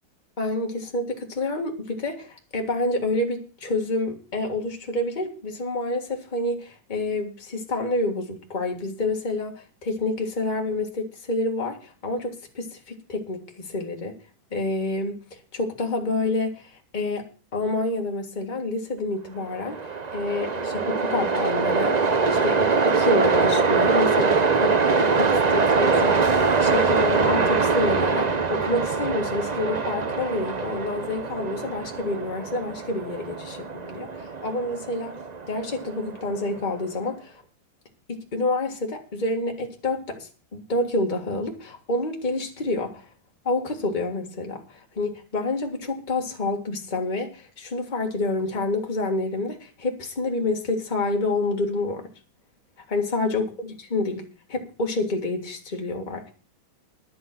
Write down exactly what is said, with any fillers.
Ben kesinlikle katılıyorum. Bir de e, bence öyle bir çözüm e, oluşturulabilir. Bizim maalesef hani e, sistemde bir bozukluk var. Bizde mesela teknik liseler ve meslek liseleri var ama çok spesifik teknik liseleri. E, Çok daha böyle e, Almanya'da mesela liseden itibaren e, işte hukuk alternleri, işte iki yılda başlıyor. Mesela hani istediğiniz şekilde matematik sınavı okumak istemiyorsa, istediğinin farkına varıp ondan zevk almıyorsa başka bir üniversitede başka bir yere geçiş yapabiliyor. Ama mesela gerçekten hukuktan zevk aldığı zaman ilk üniversitede üzerine ek dört dört yıl daha alıp onu geliştiriyor. Avukat oluyor mesela. Hani bence bu çok daha sağlıklı bir sistem ve şunu fark ediyorum kendi kuzenlerimde hepsinde bir meslek sahibi olma durumu var. Hani sadece okul için değil, hep o şekilde yetiştiriliyorlar.